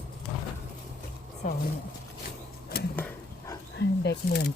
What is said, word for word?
สองเนี่ยเด็กเหมือน